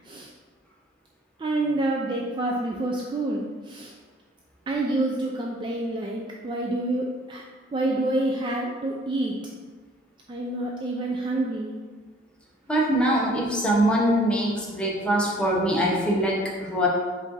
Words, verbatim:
And uh, breakfast before school. I used to complain like, why do you, why do I have to eat? I'm not even hungry. But now, if someone makes breakfast for me, I feel like royalty.